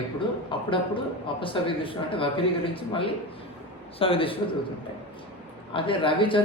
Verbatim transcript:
ఇప్పుడు అప్పుడప్పుడు అపసవ్య దృష్టి అంటే వక్రీకరించి మళ్ళీ సవ్య దృష్టిలో తిరుగుతుంటాయి. అదే రవి